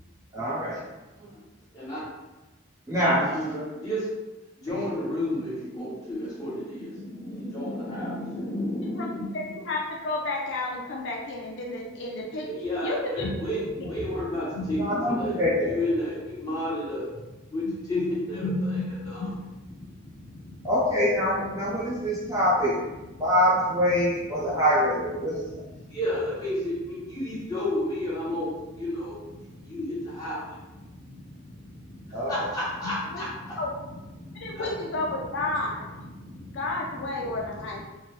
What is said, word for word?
All right. And I, now, just join the room if you want to. That's what it is. You join the house. You have to go back out and come back in, and then the, in the picture. Yeah, we we ain't worried about the ticket for that. You in there, you modded up with the ticket and everything, and um. Okay, now now what is this topic? Bob's Way or the highway? What is it? Yeah, like I said, you either go with me or I'm gonna, you know, you hit the highway. Uh, we can go with God, God's way or the highway.